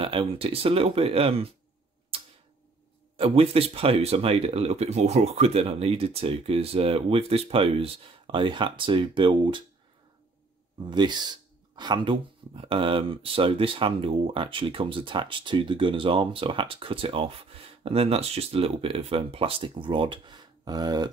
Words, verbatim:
And it's a little bit, um, with this pose, I made it a little bit more awkward than I needed to, because uh, with this pose, I had to build this handle. Um, so this handle actually comes attached to the gunner's arm, so I had to cut it off. And then that's just a little bit of um, plastic rod uh,